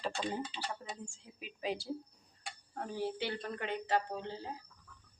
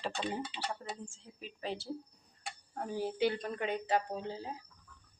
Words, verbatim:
पण नाही, अशा पद्धतीचं हे पीठ पाहिजे. आणि तेल पण कढईत तापवलेलं आहे.